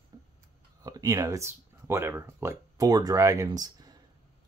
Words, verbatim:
you know, it's whatever, like four dragons